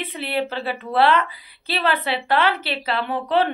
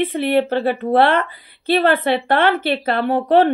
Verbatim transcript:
इसलिए प्रकट हुआ कि वह शैतान के कामों को